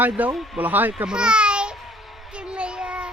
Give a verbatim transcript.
Hi though, well hi camera. Hi.